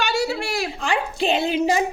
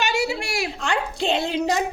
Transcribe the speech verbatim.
পারেন মেয়ে আর ক্যালেন্ডার